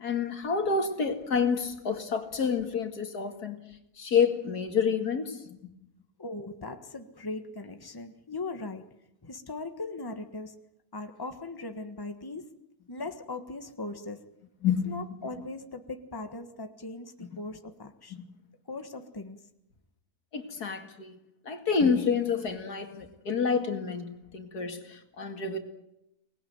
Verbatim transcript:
and how those t- kinds of subtle influences often shape major events. Oh, that's a great connection. You are right. Historical narratives are often driven by these less obvious forces. It's not always the big battles that change the course of action, the course of things. Exactly. Like the influence of enlightenment, enlightenment thinkers on revolution.